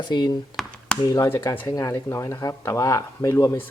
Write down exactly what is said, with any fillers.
ซีนมีรอยจากการใช้งานเล็กน้อยนะครับแต่ว่าไม่รั่วไม่